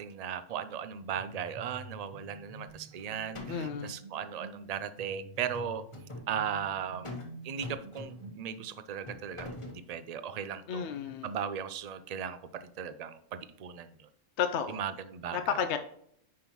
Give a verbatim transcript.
Na kung ano-anong bagay, ah, nawawalan na naman tas ayan, tas Mm. kung ano-anong darating. Pero, um, hindi ka kung may gusto ka talaga talagang hindi puwede, okey lang 'to, Mm. babawi ako sa susunod, kailangan ko pa rin talagang pag-ipunan 'yun, yung Totoo, mga gano'ng bagay. napakaga